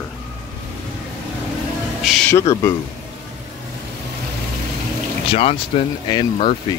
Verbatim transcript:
Sugarboo, Johnston and Murphy.